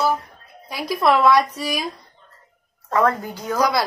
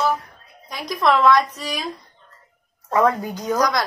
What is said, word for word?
Thank you for watching our video.